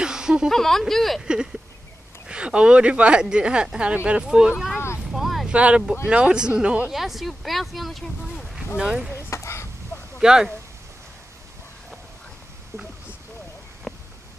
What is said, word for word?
Come on, do it. I would if I did, had, had hey, a better foot. If I had a no, it's not. Yes, you're bouncing on the trampoline. No. Go.